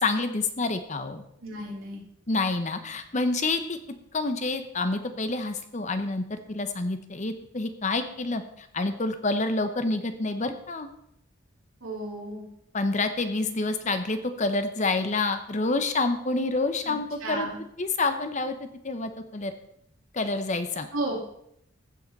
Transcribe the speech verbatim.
चांगले दिसणार आहे का हो? नाही, नाही. नाही ना. म्हणजे ती इतकं म्हणजे आम्ही तर पहिले हसलो आणि नंतर तिला सांगितलं, "ए तू हे काय केलं?" आणि तो कलर लवकर निघत नाही बरं का. हो. पंधरा ते वीस दिवस लागले तो कलर जायला. रोज शॅम्पूनी रोज शॅम्पू अच्छा. करत होती, साबण लावत होती तेव्हा तो कलर कलर जायचा. हो.